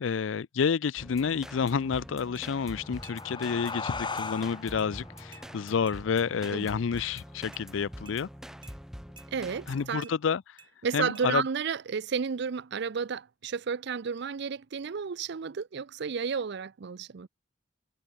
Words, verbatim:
Eee, yaya geçidine ilk zamanlarda alışamamıştım. Türkiye'de yaya geçidi kullanımı birazcık zor ve, eee, Hı. yanlış şekilde yapılıyor. Evet, Hani, sen burada da hem mesela arab duranlara, eee, senin durma arabada şoförken durman gerektiğine mi alışamadın yoksa yaya olarak mı alışamadın?